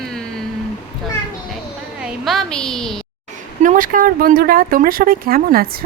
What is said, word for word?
By মামি। নমস্কার বন্ধুরা, তোমরা সবাই কেমন আছো?